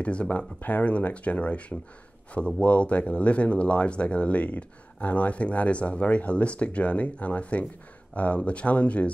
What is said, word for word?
It is about preparing the next generation for the world they're going to live in and the lives they're going to lead. And I think that is a very holistic journey, and I think um, the challenge is